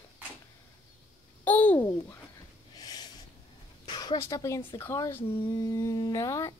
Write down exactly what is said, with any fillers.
Oh! Pressed up against the cars, not